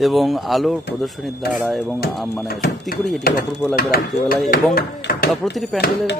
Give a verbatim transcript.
এবং আলোর প্রদর্শনীর দ্বারা এবং মানে সত্যি করেই এটিকে অপূর্ব লাগবে রাত্রিবেলায়। এবং প্রতিটি প্যান্ডেলের